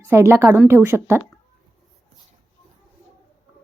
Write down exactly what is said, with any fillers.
साईडला काढून ठेवू शकतात.